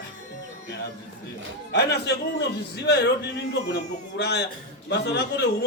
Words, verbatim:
Aina segundo sisiwe rodi nindo kuna kukuraya. Basa lako le